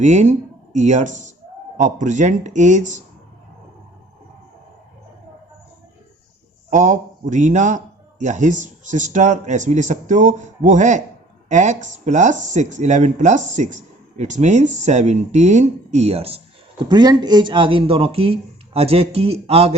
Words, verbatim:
in years of present age of Reena या his sister ऐसे भी ले सकते हो, वो है x plus six, eleven plus six, it's means seventeen years. तो प्रेजेंट एज आ गई इन दोनों की, अजय की आ गई